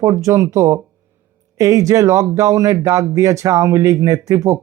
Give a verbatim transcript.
পর্যন্ত এই যে লকডাউনের ডাক দিয়েছে আওয়ামী লীগ নেতৃপক্ষ,